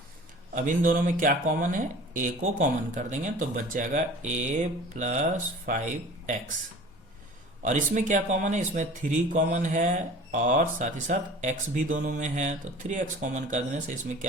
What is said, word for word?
अब इन दोनों में क्या कॉमन है, a को कॉमन कर देंगे तो बच जाएगा a प्लस फाइव एक्स। और इसमें क्या कॉमन है, इसमें थ्री कॉमन है और साथ ही साथ x भी दोनों में है, तो थ्री एक्स कॉमन कर देने से इसमें क्या